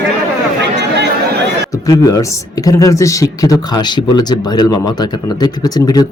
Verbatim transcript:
তো প্রিভিউয়ার্স, এখানকার যে শিক্ষিত খাসি বলে যে ভাইরাল মামা, তাকে আপনারা দেখতে পেয়েছেন ভিডিও।